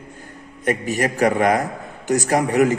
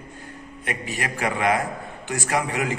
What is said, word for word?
एक बिहेव कर रहा है तो इसका हम वैल्यू